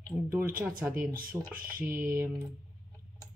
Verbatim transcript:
dulceața din suc și